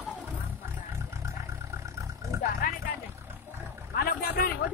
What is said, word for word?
Udah, Rani tanya. Mana udah berani?